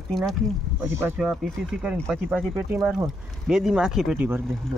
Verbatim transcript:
નાખી પછી પાછું આ પીસીસી કરીને પછી પાછી પેટી મારવું બે દીમાં આખી પેટી ભરી દે.